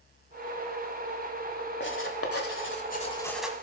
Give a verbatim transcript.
(no speech)